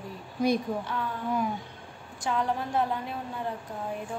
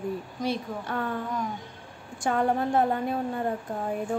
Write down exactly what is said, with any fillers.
మీకు చాలా మంది అలానే ఉన్నారు అక్క. ఏదో